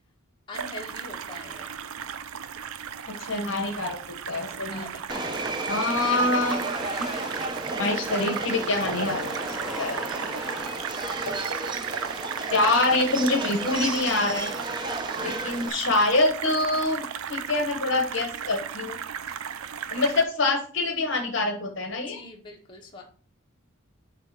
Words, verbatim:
Unhealthy होता है। अच्छा, हानिकारक होता है। हमारे शरीर के लिए क्या हानिकारक यार, ये तो मुझे बिल्कुल ही नहीं आ रहा है, लेकिन शायद ठीक है, मैं थोड़ा गेस करती हूँ। मतलब स्वास्थ्य के लिए भी हानिकारक होता है ना ये? जी बिल्कुल, स्वा